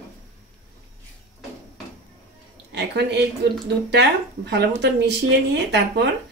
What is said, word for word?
এখন এই দুধটা ভালো মতো মিশিয়ে নিয়ে তারপর